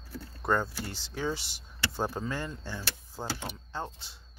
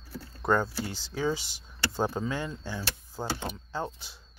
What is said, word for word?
grab these ears, flap them in and flap them out.